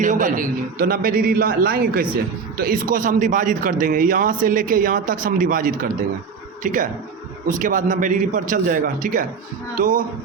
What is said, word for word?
होगा ना, तो नब्बे डिग्री लाएंगे कैसे, तो इसको समद्विभाजित कर देंगे, यहाँ से लेके यहाँ तक समद्विभाजित कर देंगे, ठीक है। उसके बाद नब्बे डिग्री पर चल जाएगा, ठीक है। तो